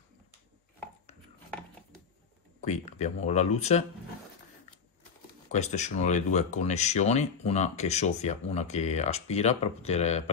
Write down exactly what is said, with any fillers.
Qui abbiamo la luce, queste sono le due connessioni, una che soffia, una che aspira per poter